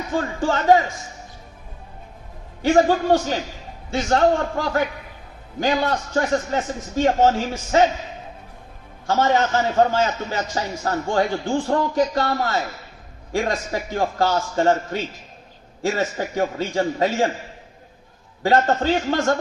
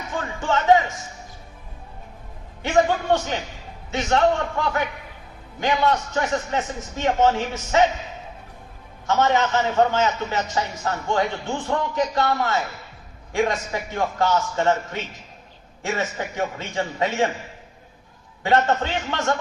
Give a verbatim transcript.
To others. He is a good Muslim. This is our Prophet, may Allah's choicest blessings be upon him, said. हमारे आका ने फरमाया तुम्हें अच्छा इंसान वो है जो दूसरों के काम आए, irrespective of caste, color, creed, irrespective of region, religion, बिला तफरीक मजहब